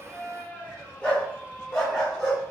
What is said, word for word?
(no speech)